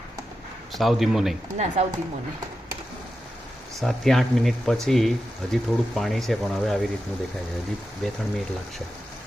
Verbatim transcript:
સાવ ધીમો નહીં? ના, સાવ ધીમો નહીં. સાતથી આઠ મિનિટ પછી હજી થોડુંક પાણી છે, પણ હવે આવી રીતનું દેખાય છે. હજી બે ત્રણ મિનિટ લાગશે.